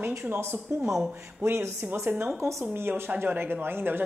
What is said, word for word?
o nosso pulmão. Por isso, se você não consumia o chá de orégano ainda, eu já